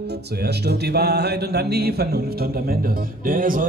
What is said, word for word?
Zuerst stirbt die Wahrheit und dann die Vernunft und am Ende der soll